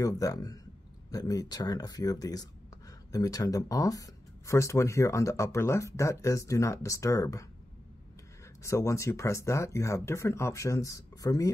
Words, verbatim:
of them. Let me turn a few of these. Let me turn them off. First one here on the upper left, that is do not disturb. So once you press that, you have different options. For me,